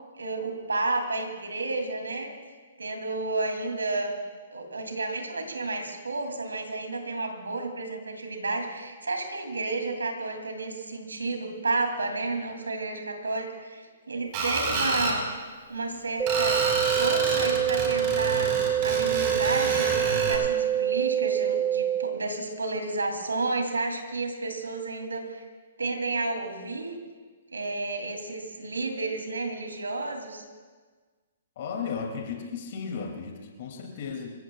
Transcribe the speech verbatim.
eh, o Papa, a Igreja, né? Tendo ainda. Antigamente ela tinha mais força, mas ainda tem uma boa representatividade. Você acha que a Igreja Católica, nesse sentido, o Papa, né? Não só a Igreja Católica, ele tem uma, uma certa força aí para tentar amenizar essas políticas, de, de po- dessas polarizações? Você acha que as pessoas ainda tendem a ouvir eh, esses líderes, né, religiosos? Olha, eu acredito que sim, João, acredito que com certeza.